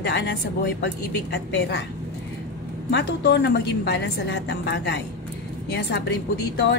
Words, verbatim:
Daanan sa buhay, pag-ibig at pera. Matuto na maging balance sa lahat ng bagay. Yan, sabi rin po dito,